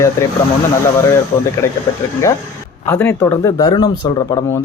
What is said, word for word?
திரைப்படம் வந்து நல்ல வரவேற்பு வந்து கிடைக்கப்பட்டிருக்குங்க. அதனைத் தொடர்ந்து தருணம் சொல்கிற படமும் வந்து